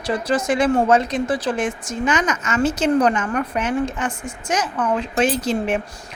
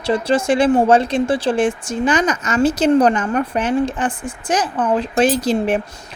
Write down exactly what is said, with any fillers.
চৈত্র সেলে মোবাইল কিনতে চলে এসেছি। না না আমি কিনবো না, আমার ফ্রেন্ড আসছে ওই কিনবে।